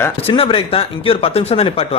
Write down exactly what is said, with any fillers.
சின்ன பிரேக் தான், இங்கே ஒரு பத்து நிமிஷம் தான் நிப்பாட்டுவாங்க.